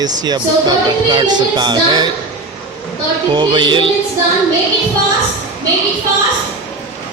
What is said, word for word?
தேசிய புத்தக கண்காட்சிக்காக கோவையில்